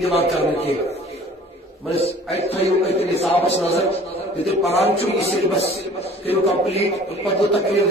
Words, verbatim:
बात करने की नजर पान सिलेबस करो कंप्लीट तकरीर